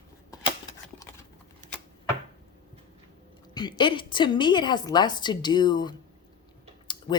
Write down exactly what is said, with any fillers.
It, to me, it has less to do